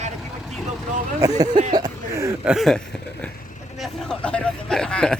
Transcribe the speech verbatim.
กินลมๆแล้วแน่กินเลยแน่นอนเลยเราจะมาหา